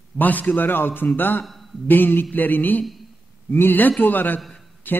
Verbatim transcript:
baskıları altında benliklerini millet olarak